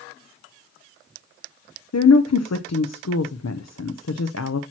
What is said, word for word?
There are no conflicting schools of medicine, such as allopathy